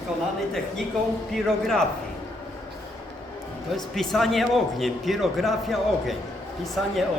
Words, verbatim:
Wykonany techniką pirografii. To jest pisanie ogniem, pirografia, ogień, pisanie ogniem.